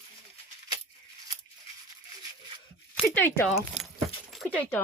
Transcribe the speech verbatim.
Kito ito. Kito ito.